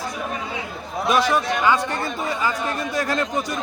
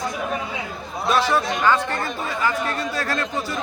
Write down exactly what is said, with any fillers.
দর্শক আজকে কিন্তু আজকে কিন্তু এখানে প্রচুর